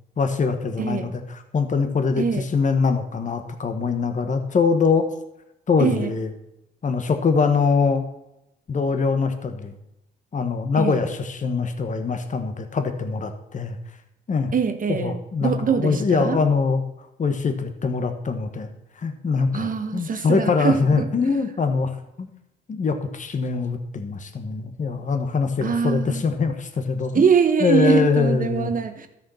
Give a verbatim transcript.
詳しいわけじゃないので、ええ、本当にこれできしええ、めんなのかなとか思いながら、ちょうど当時、ええ、あの、職場の同僚の人に、あの、名古屋出ええ、身の人がいましたので、食べてもらって、ええ、ええ、ええ、お、なんど、どか、うでしおいしい、いや、あた？の、美味しいと言ってもらったので、なんか、ああー、さすが。それからね、あの、よくきしめんを打っていましたね。いや、あの話がそれてしああ、まいましたけど、いえいえいえ、とんでもええない。